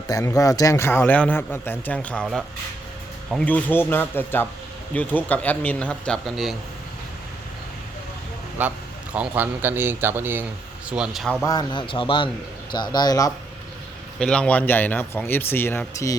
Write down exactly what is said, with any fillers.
แตนก็แจ้งข่าวแล้วนะครับแตนแจ้งข่าวแล้วของ YouTube นะครับจะจับ YouTube กับแอดมินนะครับจับกันเองรับของขวัญกันเองจับกันเองส่วนชาวบ้านนะชาวบ้านจะได้รับเป็นรางวัลใหญ่นะครับของ เอฟ ซี นะครับที่